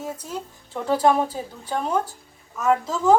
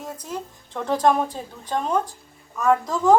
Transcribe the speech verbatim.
দিয়েছি ছোটো চামচে দু চামচ আর দেবো